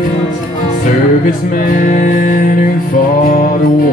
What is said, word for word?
Servicemen who fought a war.